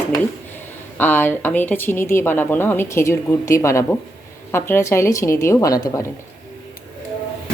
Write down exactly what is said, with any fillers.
Smell. আর আমি এটা চিনি দিয়ে বানাবো না, আমি খেজুর গুড় দিয়ে বানাবো। আপনারা চাইলে চিনি দিয়েও বানাতে পারেন।